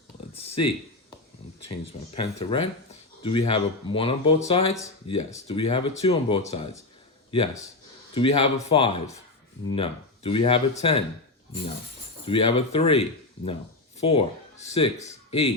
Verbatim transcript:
Let's see. I'll change my pen to red. Do we have a one on both sides? Yes. Do we have a two on both sides? Yes. Do we have a five? No. Do we have a ten? No. Do we have a three? No. Four, six, eight.